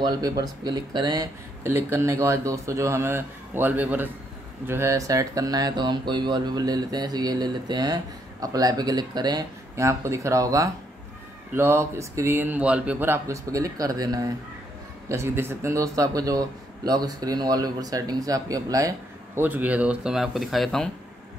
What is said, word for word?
Wallpapers पे click करें। Click करने के बाद दोस्तों जो हमें वॉलपेपर जो है सेट करना है तो हम कोई भी वॉलपेपर ले लेते हैं, जैसे ये ले लेते हैं। अप्लाई पे क्लिक करें, यहाँ आपको दिख रहा होगा लॉक स्क्रीन वॉलपेपर, आपको इस पर क्लिक कर देना है। जैसे कि देख सकते हैं दोस्तों आपको जो लॉक स्क्रीन वॉलपेपर सेटिंग से आपकी अप्लाई हो चुकी है। दोस्तों मैं आपको दिखा देता हूँ।